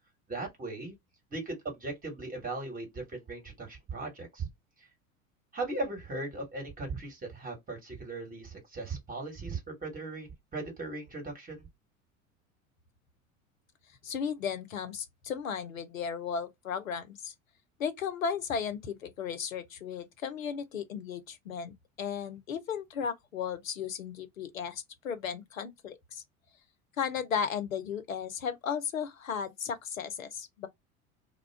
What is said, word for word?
That way, they could objectively evaluate different brain reduction projects. Have you ever heard of any countries that have particularly success policies for predator range, predator range reduction? Sweden comes to mind with their wolf programs. They combine scientific research with community engagement and even track wolves using G P S to prevent conflicts. Canada and the U S have also had successes,